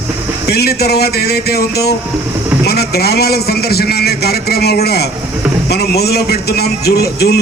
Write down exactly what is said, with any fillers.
పెళ్లి తర్వాత ఏదైతే ఉందో మన గ్రామాలకు సందర్శన అనే కార్యక్రమం కూడా మనం మొదలు పెడుతున్నాం జూన్ జూన్